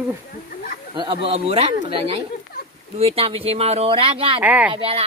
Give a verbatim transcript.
Abu-aburan pada nyai. Duitnya bisa mau roragan. Eh.